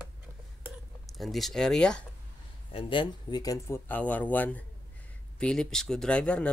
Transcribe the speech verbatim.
and this area, and then we can put our one Phillips screwdriver. Now